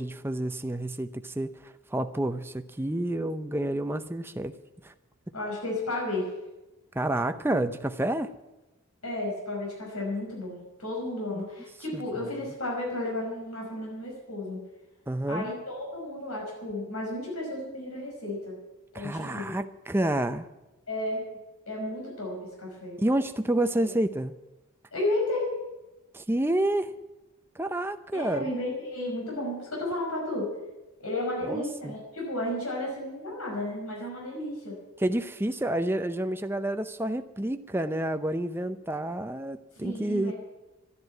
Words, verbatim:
de fazer assim a receita que você fala, pô, isso aqui eu ganharia o MasterChef. Eu acho que é esse pavê. Caraca, de café? É, esse pavê de café é muito bom. Todo mundo ama. Nossa, Tipo, eu fiz esse pavê pra levar na família do meu esposo. aham. Aí todo mundo lá, tipo, mais vinte pessoas me pediram a receita. Aí, tipo, Caraca! é, é muito top esse café. E onde tu pegou essa receita? Eu inventei. Que? É, eu Caraca! inventei. Muito bom. Por isso que eu tô falando pra tu. Ele é uma delícia, Nossa. né? Tipo, a gente olha assim, não dá nada, né? Mas é uma delícia. Que é difícil, a ge- geralmente a galera só replica, né? Agora inventar tem Sim, que.